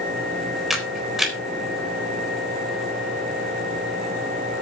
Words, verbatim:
(no speech)